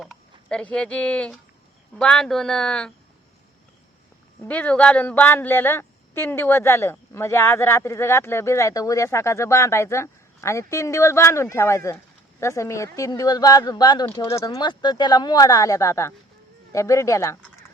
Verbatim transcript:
तर हे जे बांधून बिजू घालून बांधलेलं तीन दिवस झालं. म्हणजे आज रात्रीचं घातलं भिजायचं, उद्या सकाळचं बांधायचं आणि तीन दिवस बांधून ठेवायचं. तसं मी तीन दिवस बांधून बांधून ठेवलं होतं. मस्त त्याला मोडा आल्यात आता त्या बिरड्याला.